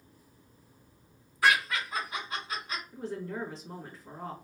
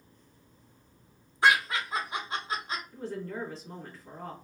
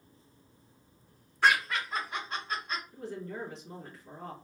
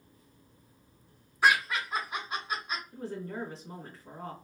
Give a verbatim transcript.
It was a nervous moment for all.